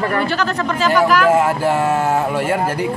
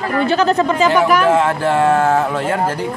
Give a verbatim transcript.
Rujuk atau seperti apa, Kang? Udah ada lawyer jadi